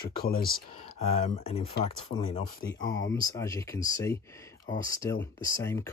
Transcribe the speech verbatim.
extra colours. Um, and in fact, funnily enough, the arms, as you can see, are still the same